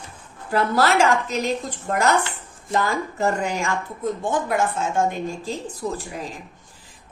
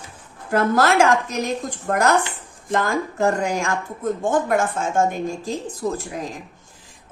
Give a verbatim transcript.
ब्रह्मांड आपके लिए कुछ बड़ा प्लान कर रहे हैं, आपको कोई बहुत बड़ा फायदा देने की सोच रहे हैं।